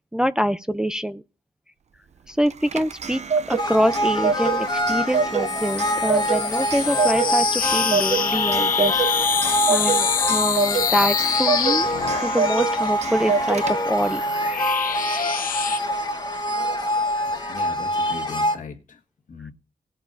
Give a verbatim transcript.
not isolation. So, if we can speak across age and experience like this, uh, then no phase of life has to feel lonely, I guess. And uh, that, to me, is the most hopeful insight of all. Yeah, that's a great insight. Mm.